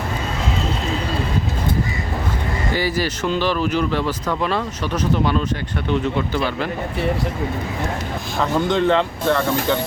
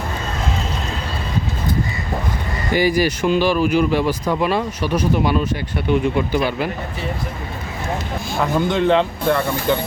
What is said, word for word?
এই যে সুন্দর উজুর ব্যবস্থাপনা, শত শত মানুষ একসাথে উজু করতে পারবেন। আলহামদুলিল্লাহ, আগামীকাল